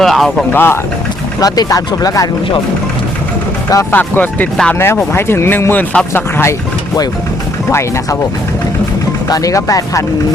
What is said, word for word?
เอาผมก็รอติดตามชมแล้วกันคุณผู้ชมก็ฝากกดติดตามนะครับผมให้ถึง หนึ่งหมื่น ซับสไครบ์ไวๆนะครับผมตอนนี้ก็ แปดพัน